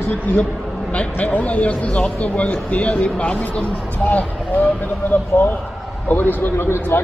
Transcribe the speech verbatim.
Ich hab, mein, mein allererstes Auto war der eben auch mit einem, zwei, äh, mit einem, mit einem Bau, aber das war glaube ich zwei